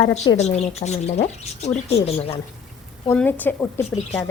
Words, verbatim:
പരത്തിയിടുന്നതിനേക്കാൾ നല്ലത് ഉരുട്ടിയിടുന്നതാണ്. ഒന്നിച്ച് ഒട്ടിപ്പിടിക്കാതെ